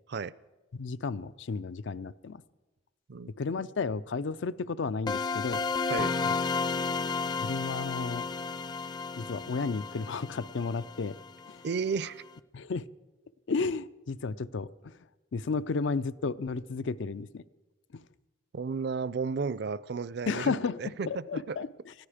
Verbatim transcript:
はい。時間も趣味の時間になってます。で車自体を改造するってことはないんですけど、はい、自分はあの実は親に車を買ってもらって、えー、実はちょっと、ね、その車にずっと乗り続けてるんですね。こんなボンボンがこの時代にいるんですね。